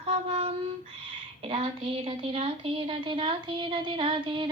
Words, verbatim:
Radhe Radhe Radhe Radhe Radhe Radhe Radhe.